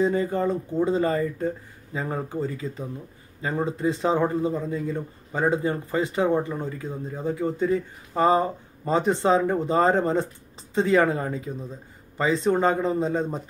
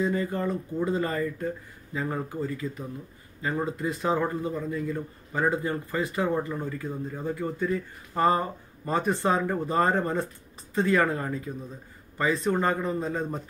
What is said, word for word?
ഇതിനേക്കാളും കൂടുതലായിട്ട് ഞങ്ങൾക്ക് ഒരുക്കി തന്നു. ഞങ്ങളുടെ ത്രീ സ്റ്റാർ ഹോട്ടൽ എന്ന് പറഞ്ഞെങ്കിലും പലയിടത്തും ഞങ്ങൾക്ക് ഫൈവ് സ്റ്റാർ ഹോട്ടലാണ് ഒരുക്കി തന്നിരിക്കുന്നത്. അതൊക്കെ ഒത്തിരി ആ മാത്യു സാറിൻ്റെ ഉദാര മനസ്ഥിതിയാണ് കാണിക്കുന്നത്. പൈസ ഉണ്ടാക്കണമെന്നല്ല, അത് മറ്റുള്ള